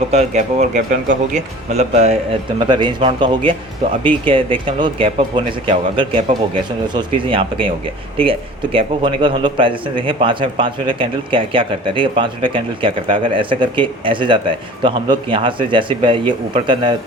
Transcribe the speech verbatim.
का gap up और gap down का हो गया, मतलब मतलब रेंज बाउंड का हो गया। तो अभी क्या देखते हैं हम लोग गैप अप होने से क्या होगा। अगर गैप अप हो गया सो, सोच लीजिए यहाँ पे कहीं हो गया, ठीक है। तो गैप अप होने के बाद हम लोग प्राइस देखें पाँच पाँच मिनट कैंडल क्या क्या करता है, ठीक है। पाँच मिनट कैंडल क्या करता है, अगर ऐसे करके ऐसे जाता है तो हम लोग यहाँ से जैसे ये ऊपर का